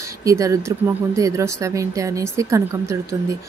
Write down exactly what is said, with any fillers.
నీ దరిద్రపు ముఖంతో ఎదురొస్తావేంటి అనేసి కనకం తిడుతుంది.